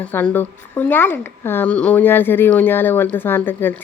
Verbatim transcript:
കണ്ടു ഊഞ്ഞാലുണ്ട് ഊഞ്ഞാൽ ചെറിയ ഊഞ്ഞാൽ പോലത്തെ സാധനത്തൊക്കെ കളിച്ച്